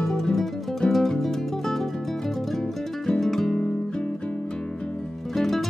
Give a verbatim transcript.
(no speech)